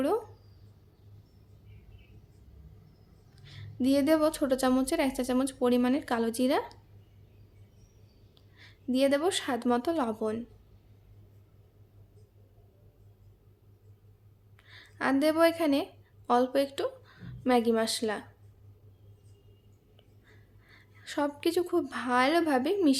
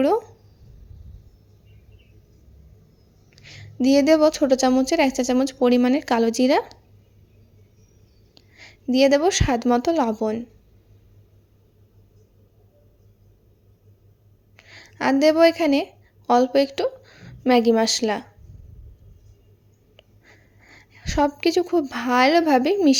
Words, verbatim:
গুঁড়ো দিয়ে দেব ছোটো চামচের এক চা চামচ পরিমাণের কালো জিরা, দিয়ে দেব স্বাদ মতো লবণ আর দেব এখানে অল্প একটু ম্যাগি মশলা। সব কিছু খুব ভালোভাবে মিশিয়ে